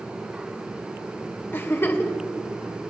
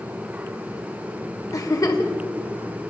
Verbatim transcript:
(no speech)